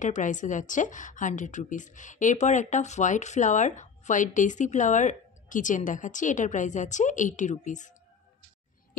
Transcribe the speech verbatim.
একটার প্রাইসও যাচ্ছে হান্ড্রেড রুপিস। এরপর একটা white flower white deci flower kitchen দেখাচ্ছি, এটার প্রাইস যাচ্ছে এইটটি রুপিস।